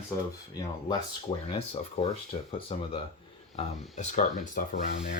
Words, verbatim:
of, you know, less squareness, of course, to put some of the um, escarpment stuff around there.